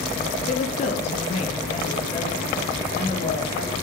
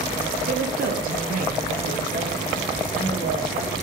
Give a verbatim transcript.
It was built to shrink as it built, and the walls have